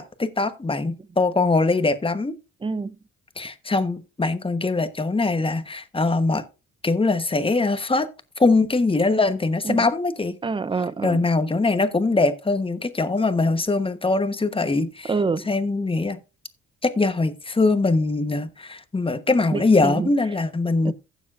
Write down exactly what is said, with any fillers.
TikTok bạn tô con hồ ly đẹp lắm. Ừ. Xong bạn còn kêu là chỗ này là uh, mọi kiểu là sẽ uh, phết phun cái gì đó lên thì nó sẽ ừ. bóng đó chị. ừ, ừ, ừ. Rồi màu chỗ này nó cũng đẹp hơn những cái chỗ mà mình hồi xưa mình tô trong siêu thị. ừ. Xem nghĩ là chắc do hồi xưa mình uh, cái màu nó dởm nên là mình